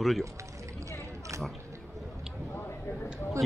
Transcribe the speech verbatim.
五十九。啊。